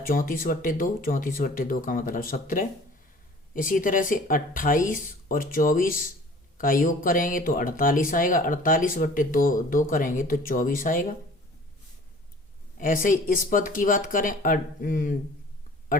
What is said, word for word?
चौंतीस बट्टे दो, चौंतीस बट्टे दो का मतलब सत्रह। इसी तरह से अट्ठाईस और चौबीस का योग करेंगे तो अड़तालीस आएगा, अड़तालीस बट्टे दो दो करेंगे तो चौबीस आएगा। ऐसे ही इस पद की बात करें,